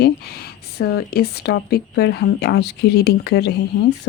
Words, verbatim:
सो so, इस topic पर हम आज की रीडिंग कर रहे हैं। सो